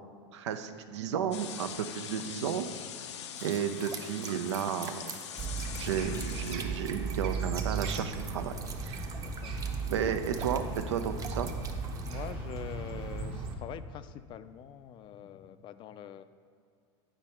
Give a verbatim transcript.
presque dix ans, un peu plus de dix ans. Et depuis là, j'ai été au Canada à la recherche de travail. Et, et toi, et toi dans tout ça? Moi, je travaille principalement euh, bah, dans le,